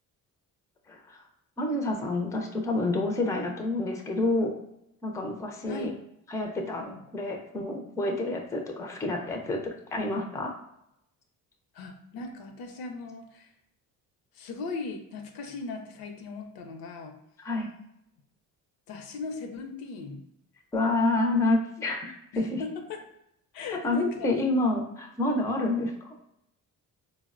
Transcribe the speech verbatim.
アンサさん、私と多分同世代だと思うんですけど、なんか昔はい。流行ってた、これ、もう覚えてるやつとか好きだったやつとかありますか？あ、なんか私あの、すごい懐かしいなって最近思ったのが、はい。雑誌のセブンティーン。うわー、懐かしい。あれってなんかい、今、まだあるんですか？